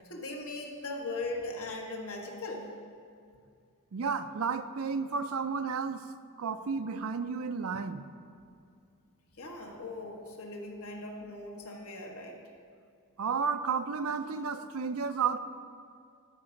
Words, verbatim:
So they make the world and magical. Yeah, like paying for someone else coffee behind you in line. Yeah, oh, so living kind of note somewhere, right? Or complimenting a stranger's outfit.